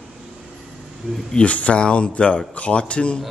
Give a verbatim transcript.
You found the cotton